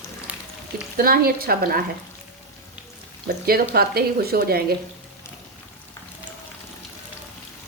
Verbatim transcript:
कितना ही अच्छा बना है, बच्चे तो खाते ही खुश हो जाएंगे।